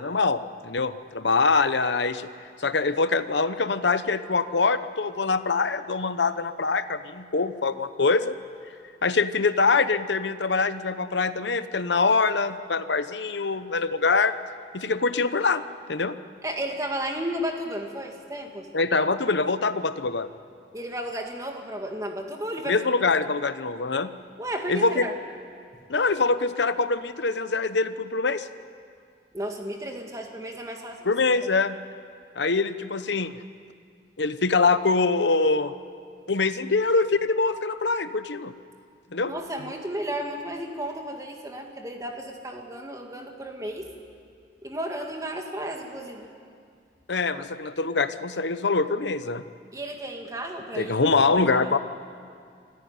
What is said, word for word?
normal, entendeu? Trabalha, aí... Só que ele falou que a única vantagem que é que eu acordo, tô, vou na praia, dou uma andada na praia, caminho, corro, alguma coisa. Aí chega o fim de tarde, a gente termina de trabalhar, a gente vai pra praia também, fica ali na orla, vai no barzinho, vai no lugar e fica curtindo por lá, entendeu? É, ele tava lá em Ubatuba, não foi? Esses tempos? Ele tá em Ubatuba, ele vai voltar pro Ubatuba agora. E ele vai alugar de novo pra, na Ubatuba ou ele vai... Mesmo lugar ele vai alugar de novo, aham. Uhum. Ué, por que? Ele falou que... Não, ele falou que os caras cobram mil e trezentos reais dele por, por mês. Nossa, mil e trezentos reais por mês é mais fácil. Por mês, é. Aí ele, tipo assim, ele fica lá pro o mês inteiro e fica de boa, fica na praia, curtindo, entendeu? Nossa, é muito melhor, muito mais em conta fazer isso, né? Porque daí dá pra você ficar alugando, alugando por mês e morando em várias praias, inclusive. É, mas só que não é todo lugar que você consegue esse valor por mês, né? E ele tem carro pra Tem que arrumar um lugar pra...